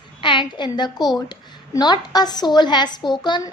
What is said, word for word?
And in the quote, "Not a soul has spoken